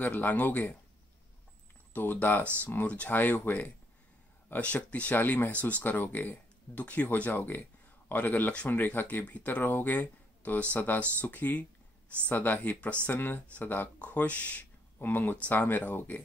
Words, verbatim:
अगर लांघोगे तो उदास, मुरझाए हुए, अशक्तिशाली महसूस करोगे, दुखी हो जाओगे। और अगर लक्ष्मण रेखा के भीतर रहोगे तो सदा सुखी, सदा ही प्रसन्न, सदा खुश, उमंग उत्साह में रहोगे।